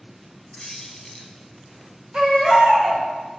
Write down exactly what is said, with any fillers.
(no speech)